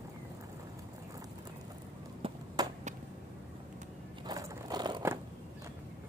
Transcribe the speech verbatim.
(no speech)